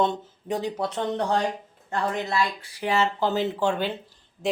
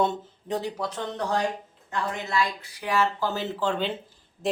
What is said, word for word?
যদি পছন্দ হয় তাহলে লাইক শেয়ার কমেন্ট করবেন।